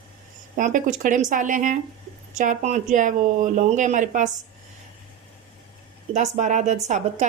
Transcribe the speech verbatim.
यहाँ पे कुछ खड़े मसाले हैं, चार पांच जो है वो लौंग है हमारे पास, दस बारह अदद साबुत